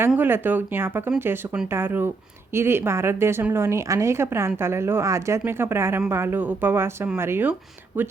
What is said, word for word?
రంగులతో జ్ఞాపకం చేసుకుంటారు. ఇది భారతదేశంలోని అనేక ప్రాంతాలలో ఆధ్యాత్మిక ప్రారంభాలు, ఉపవాసం మరియు